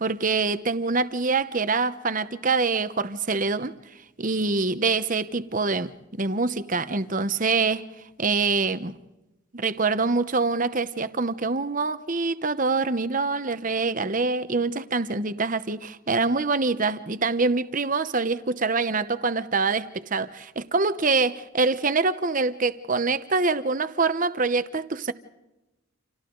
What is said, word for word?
porque tengo una tía que era fanática de Jorge Celedón y de ese tipo de, de música. Entonces, eh, recuerdo mucho una que decía como que un ojito dormilón le regalé y muchas cancioncitas así, eran muy bonitas. Y también mi primo solía escuchar vallenato cuando estaba despechado. Es como que el género con el que conectas de alguna forma proyectas tus